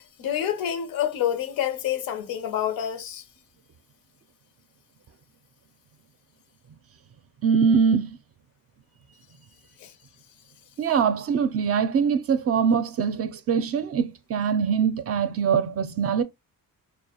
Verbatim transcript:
Do you think a clothing can say something about us? Mm, yeah, absolutely. I think it's a form of self expression. It can hint at your personality